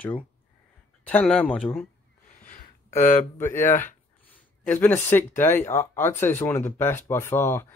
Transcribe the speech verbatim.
module. ten learn module. Uh, but yeah, it's been a sick day. I, I'd say it's one of the best by far.